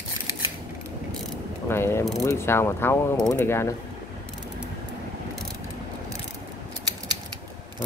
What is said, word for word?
Cái này em không biết sao mà tháo cái mũi này ra nữa.